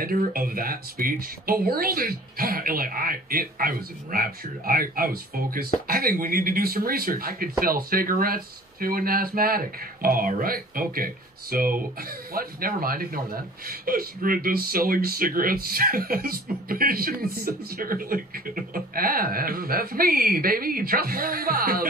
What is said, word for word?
of that speech, the world is like I it I was enraptured. I I was focused. I think we need to do some research. I could sell cigarettes to an asthmatic. All right. Okay. So what? Never mind. Ignore that. I should read this selling cigarettes as patients. That's a really good one. Ah, that's me, baby. Trustworthy Bob.